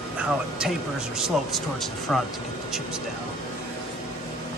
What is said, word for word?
how it tapers or slopes towards the front to get the chips down.